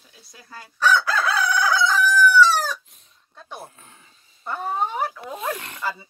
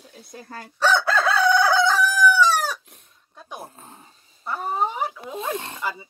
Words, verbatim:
say hi ก็โตอ๋อโอ้ยอัน